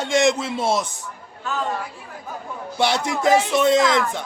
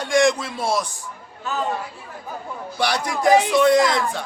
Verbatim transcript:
We must. But it is so